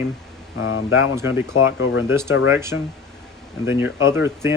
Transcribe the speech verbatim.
Um, that one's going to be clocked over in this direction, and then your other thin